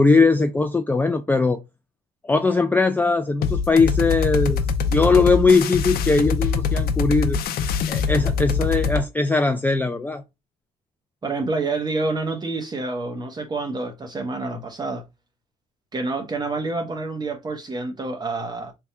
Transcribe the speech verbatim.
cubrir ese costo, que bueno, pero otras empresas en otros países, yo lo veo muy difícil que ellos mismos quieran cubrir esa, esa, esa arancel, la verdad. Por ejemplo, ayer dio una noticia, o no sé cuándo, esta semana, la pasada, que, no, que nada más le iba a poner un diez por ciento a,